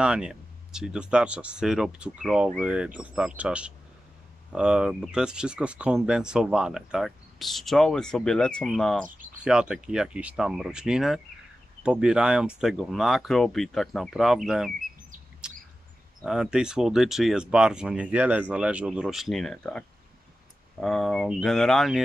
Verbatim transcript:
czyli dostarczasz syrop cukrowy, dostarczasz, bo to jest wszystko skondensowane, tak? Pszczoły sobie lecą na kwiatek jakiejś tam rośliny, pobierają z tego nakrop i tak naprawdę tej słodyczy jest bardzo niewiele, zależy od rośliny, tak? Generalnie